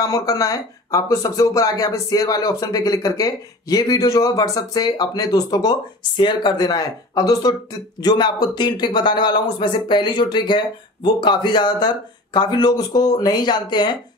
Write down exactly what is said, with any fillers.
काम और करना है, आपको सबसे ऊपर आके यहाँ पे शेयर वाले ऑप्शन पे क्लिक करके ये वीडियो जो है व्हाट्सएप से अपने दोस्तों को शेयर कर देना है। अब दोस्तों जो मैं आपको तीन ट्रिक बताने वाला हूं उसमें से पहली जो ट्रिक है वो काफी ज्यादातर काफी लोग उसको नहीं जानते हैं,